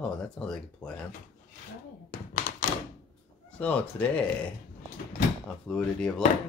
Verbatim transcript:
Oh, that sounds like a plan. Right. So today on Fluidity of Life,